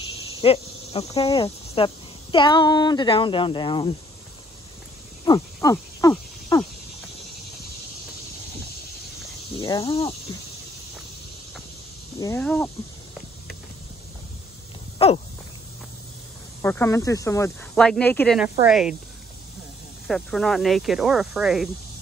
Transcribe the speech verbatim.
It. Okay, let's step down, to down, down, down. Uh, uh, uh, uh. Yeah. Yeah. Oh. We're coming through some woods. Like Naked and Afraid. Except we're not naked or afraid.